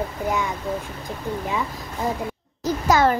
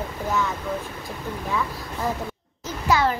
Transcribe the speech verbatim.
ഇത്ര ആഘോഷിച്ചിട്ടില്ല. അതുപോലെ തന്നെ ഇത്തവണ